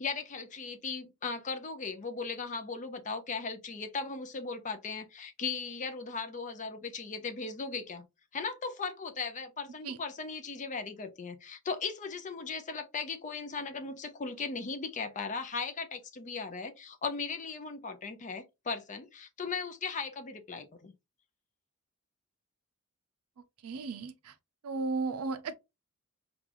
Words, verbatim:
यार एक हेल्प चाहिए थी, अ, कर दोगे? वो बोलेगा हाँ, बोलो बताओ क्या हेल्प चाहिए? तब हम उससे बोल पाते हैं कि यार उधार दो हज़ार रुपए चाहिए थे, भेज दोगे क्या? है ना? तो फ़र्क होता है, व पर्सन टू जी। पर्सन ये चीज़ें वैरी करती हैं। तो इस वज़ह से मुझे ऐसा लगता है कि कोई इंसान अगर मुझसे खुल के नहीं भी कह पा रहा, हाय का टेक्स्ट भी आ रहा है और मेरे लिए वो इम्पोर्टेंट है पर्सन, तो मैं उसके हाय का भी रिप्लाई करूँ। ओके। तो